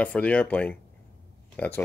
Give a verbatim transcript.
for the airplane. That's what